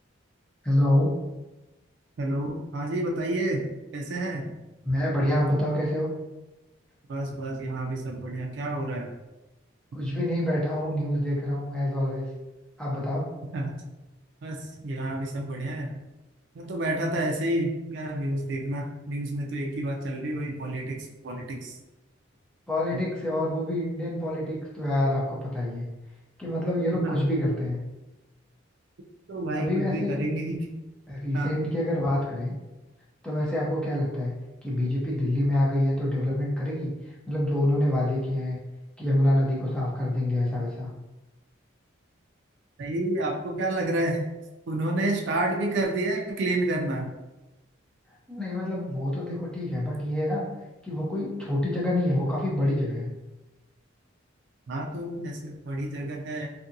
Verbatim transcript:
Hello. Hello. हाँ जी, बताइए कैसे हैं। मैं बढ़िया, आप बताओ कैसे हो। बस बस यहाँ भी सब बढ़िया। क्या हो रहा है। कुछ भी नहीं, बैठा हूँ न्यूज़ देख रहा हूँ एज ऑलवेज। आप बताओ। बस यहाँ भी सब बढ़िया है। मैं तो बैठा था ऐसे ही। क्या न्यूज़ देखना। न्यूज़ में तो एक ही बात चल रही, वही पॉलिटिक्स पॉलिटिक्स। पॉलिटिक्स, और वो भी इंडियन पॉलिटिक्स, तो यार आपको पता ही है कि मतलब ये लोग कुछ हाँ, भी करते हैं। तो भाई अभी कुछ भी वैसे करेंगे ही। हाँ। रिसेंट की अगर बात करें, तो वैसे आपको क्या लगता है कि बीजेपी दिल्ली में आ गई है तो डेवलपमेंट करेगी? मतलब जो उन्होंने वादे किए हैं कि यमुना नदी को साफ कर देंगे, ऐसा वैसा। भाई आपको क्या लग रहा है, उन्होंने स्टार्ट भी कर दिया है क्लीन करना। नहीं मतलब वो तो देखो ठीक है, बट ये है ना कि वो कोई छोटी जगह नहीं है, वो काफी बड़ी जगह है। हाँ, तो जैसे बड़ी जगह है।